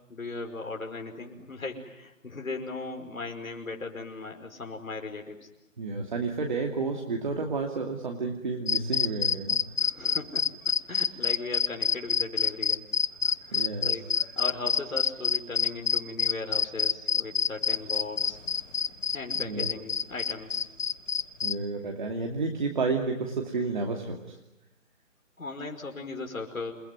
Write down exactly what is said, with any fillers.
Do you have ordered anything? Like they know my name better than my, some of my relatives. Yes, and if a day goes without a parcel, something feels missing really, huh? Like we are connected with the delivery guy. Like Yes. our houses are slowly turning into mini warehouses with certain box and Yeah. packaging items. Yeah, you're right. And yet we keep buying because the thrill never stops. Online shopping is a circle.